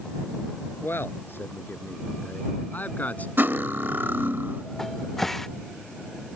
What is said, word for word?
Well, said McGivney one day, I've got some...